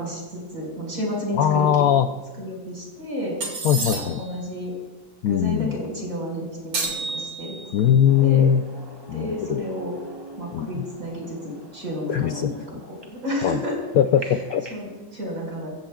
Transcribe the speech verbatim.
しつつ、この週末に作る作り置きして、同じ具材だけど違う味にしてみたりとかして作って、でそれをまあ食いつなぎつつ週の中週の中が